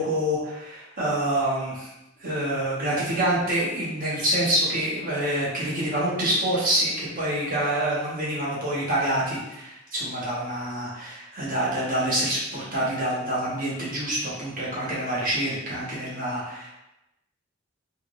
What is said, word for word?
poco uh, uh, gratificante nel senso che, eh, che richiedeva molti sforzi che poi uh, non venivano poi pagati, insomma, da una, da, da, dall'essere supportati da, dall'ambiente giusto, appunto, ecco, anche nella ricerca, anche nella